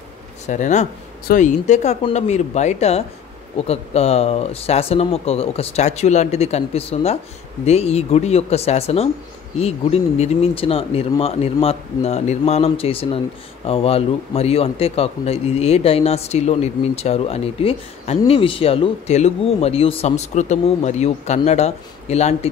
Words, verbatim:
సరేనా? సో ఇంతే కాకుండా మీరు బయట ఒక శాసనం ఒక ఒక స్టాచ్యూ లాంటిది కనిపిస్తుందా? దే ఈ గుడి యొక్క శాసనం. ఈ గుడిని నిర్మించిన నిర్మా నిర్మా నిర్మాణం చేసిన వాళ్ళు మరియు అంతేకాకుండా ఇది ఏ డైనాసిటీలో నిర్మించారు అనేటివి అన్ని విషయాలు తెలుగు మరియు సంస్కృతము మరియు కన్నడ ఇలాంటి